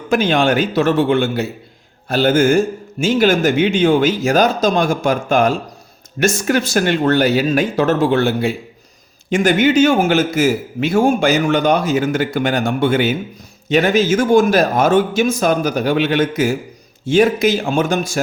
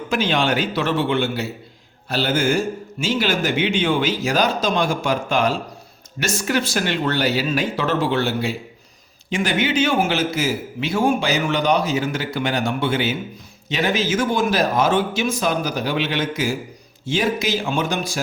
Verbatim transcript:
விற்பனையாளரை தொடர்பு கொள்ளுங்கள். அல்லது நீங்கள் இந்த வீடியோவை யதார்த்தமாக பார்த்தால் டிஸ்கிரிப்ஷனில் உள்ள எண்ணை தொடர்பு கொள்ளுங்கள். இந்த வீடியோ உங்களுக்கு மிகவும் பயனுள்ளதாக இருந்திருக்கும் என நம்புகிறேன். எனவே இதுபோன்ற ஆரோக்கியம் சார்ந்த தகவல்களுக்கு இயற்கை அமிர்தம்